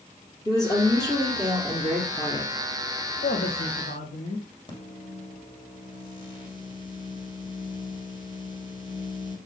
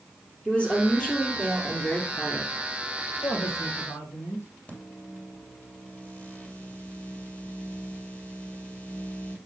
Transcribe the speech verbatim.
He was unusually pale and very quiet. Don't listen to Baldwin.